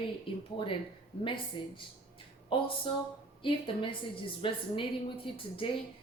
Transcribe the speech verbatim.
very important message. Also, if the message is resonating with you today,